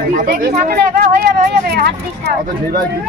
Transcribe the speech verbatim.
হয়ে যাবে হয়ে যাবে হাত দিস না।